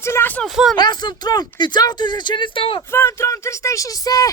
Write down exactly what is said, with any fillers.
Ați lasă-o, fă! Lasă-mi tron! Îți iau tu de ce ne stau? Fă-mi tron, trebuie să stai și se!